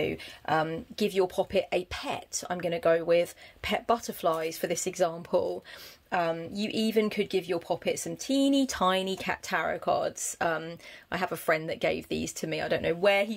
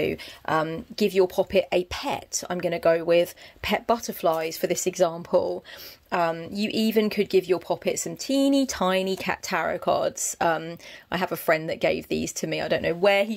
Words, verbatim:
Um, give your poppet a pet. I'm going to go with pet butterflies for this example. Um, you even could give your poppet some teeny tiny cat tarot cards. Um, I have a friend that gave these to me. I don't know where he